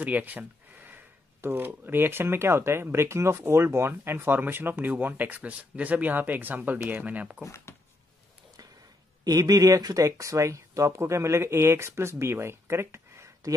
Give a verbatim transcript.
Reaction. तो reaction में क्या होता है, breaking of old bond and formation of new bond takes place. जैसे अब यहाँ पे एग्जांपल दिया है मैंने आपको, A B react with x Y, तो आपको क्या मिलेगा, ए x plus B Y, correct.